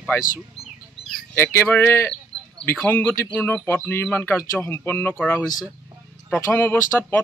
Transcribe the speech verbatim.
পাইছোঁ। একেবাৰে বিসংগতিপূৰ্ণ পথ নিৰ্মাণ কাৰ্য সম্পন্ন কৰা হৈছে। প্ৰথম অৱস্থাত পথ